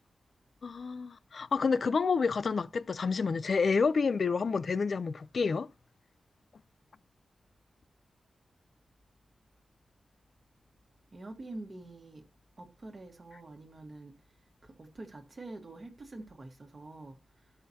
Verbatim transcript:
아. 아 근데 그 방법이 가장 낫겠다. 잠시만요. 제 에어비앤비로 한번 되는지 한번 볼게요. 에어비앤비 어플에서 아니면은 그 어플 자체에도 헬프센터가 있어서